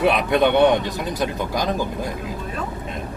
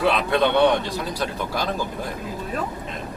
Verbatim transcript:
그 앞에다가 이제 살림살이를 더 까는 겁니다. 여기. 뭐예요? 네.